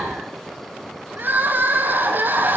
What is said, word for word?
(no speech)